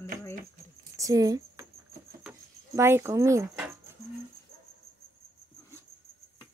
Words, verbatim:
¿Dónde va a ir? Sí. Va a ir conmigo.